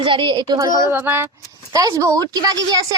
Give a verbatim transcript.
জাৰি এইটো হল সৰু মামা গাইজ বহুত কিবা কিবি আছে